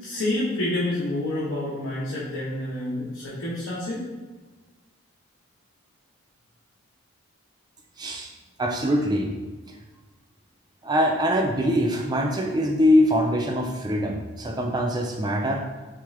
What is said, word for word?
Say freedom is more about mindset than uh, circumstances. Absolutely. And, and I believe mindset is the foundation of freedom. Circumstances matter,